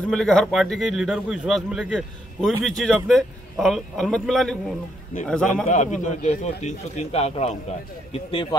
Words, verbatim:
में लेके हर पार्टी के लीडर को विश्वास में लेके कोई भी चीज अपने अलमत में लानी ऐसा अभी तो जैसे तीन सौ तीन का आंकड़ा उनका कितने